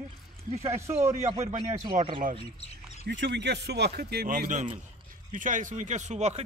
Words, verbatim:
यह sorry yup बन water lobby यह वनस सह वक्त ये वनस सह वक्त